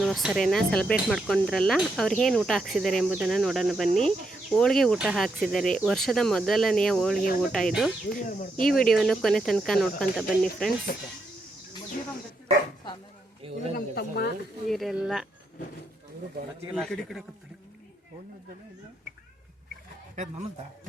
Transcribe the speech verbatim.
ಆನಿವರ್ಸರಿನ celebrate ಮಾಡ್ಕೊಂಡ್ರಲ್ಲ ಅವ್ರಿಗೇನು ಊಟ ಹಾಕ್ಸಿದ್ದಾರೆ ಎಂಬುದನ್ನು ನೋಡೋಣ ಬನ್ನಿ. ಹೋಳಿಗೆ ಊಟ ಹಾಕ್ಸಿದ್ದಾರೆ. ವರ್ಷದ ಮೊದಲನೆಯ ಹೋಳಿಗೆ ಊಟ ಇದು. ಈ ವಿಡಿಯೋನ ಕೊನೆ ತನಕ ನೋಡ್ಕೊಂತ ಬನ್ನಿ ಫ್ರೆಂಡ್ಸ್. ನಮ್ಮ ತಮ್ಮ ಇವರೆಲ್ಲ